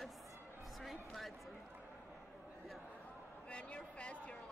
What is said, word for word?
Street fighter. Yeah. When you're fast, you're